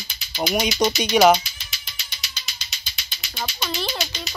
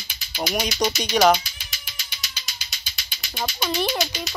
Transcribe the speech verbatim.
Huwag mong itutigil ha. Nga po, liit.